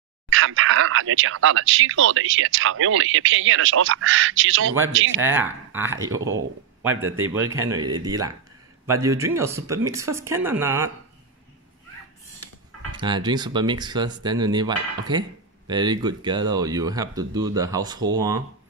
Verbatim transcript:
看盘啊，就讲到了机构的一些常用的一些骗线的手法，其中今天啊，啊係個 wipe the table candle 呢啲啦 ，but you drink your super mix first can or not？ 啊 ，drink super mix first，then you need wipe，OK？ Very good girl， you have to do the household 哦。